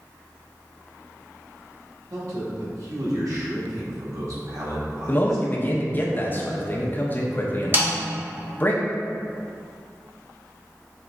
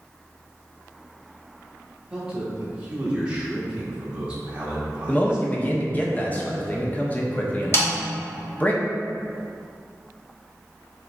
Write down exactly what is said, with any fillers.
Felt a peculiar shrinking from those pallid eyes. The moment you begin to get that sort of thing, it comes in quickly enough. Break!